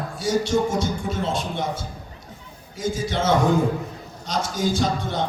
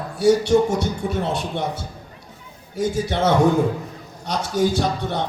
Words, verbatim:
এই তো কঠিন কঠিন অসুবিধা আছে, এই যে যারা হলো আজকে এই ছাত্ররা